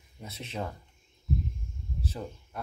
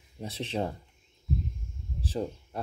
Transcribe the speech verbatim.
message on. So